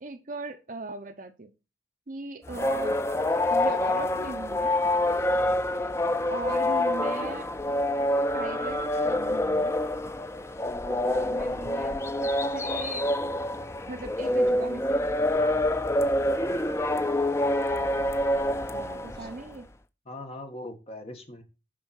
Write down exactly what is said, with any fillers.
एक और अ, बताती हूँ कि अ, यहाँ पे ना अगर मैं प्राइवेट स्कूल बोलूँ तो मेरे को ना सबसे मतलब एक अजूबा मिला पता नहीं। हाँ हाँ, वो पेरिस में।